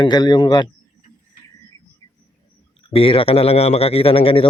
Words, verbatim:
Tanggal yung kan. Bihira ka na lang makakita ng ganito.